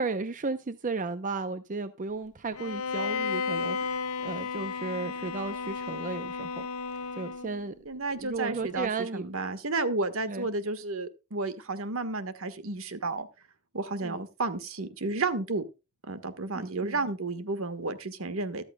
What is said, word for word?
也是顺其自然吧，我觉得也不用太过于焦虑，可能，呃，就是水到渠成了有时候。就先现在就如果说在水到渠既然你成吧。现在我在做对。的就是，我好像慢慢地开始意识到，我好像要嗯。放弃，就是让渡，呃，倒不是放弃，就嗯嗯。让渡一部分我之前认为